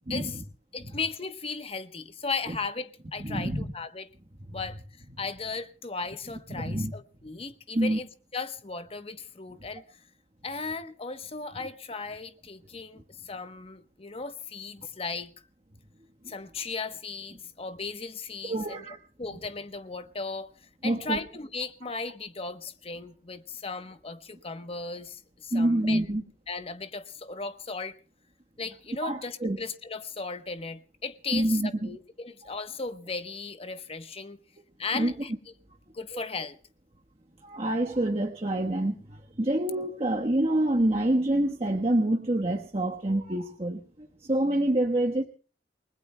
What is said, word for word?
is it makes me feel healthy. So I have it, I try to have it, but either twice or thrice a week, even if just water with fruit. And and also I try taking some, you know, seeds like some chia seeds or basil seeds and then soak them in the water and try to make my detox drink with some uh, cucumbers, some mint, and a bit of so- rock salt, like, you know, just a crystal of salt in it. It tastes amazing and it's also very refreshing and good for health. I should uh, try them. Drink, uh, you know, night drinks set the mood to rest soft and peaceful. So many beverages